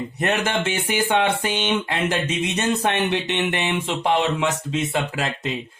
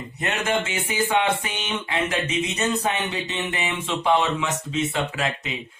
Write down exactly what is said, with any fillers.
Here the bases are same and the division sign between them, so power must be subtracted.